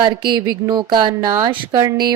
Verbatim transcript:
के विघ्नों का नाश करने